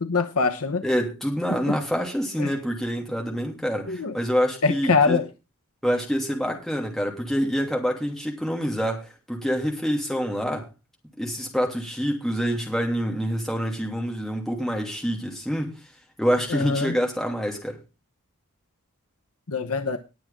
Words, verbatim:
Tudo na faixa, né? É, tudo na, na faixa assim, né? Porque a entrada é bem cara. Mas eu acho É que, que cara. eu acho que ia ser bacana, cara, porque ia acabar que a gente ia economizar, porque a refeição lá, esses pratos típicos, a gente vai em, em restaurante, vamos dizer, um pouco mais chique assim, eu acho que a gente ia Aham. gastar mais, cara. Não, é verdade.